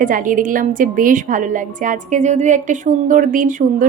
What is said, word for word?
জ্বালিয়ে দেখলাম যে বেশ ভালো লাগছে। আজকে যদিও একটা সুন্দর দিন, সুন্দর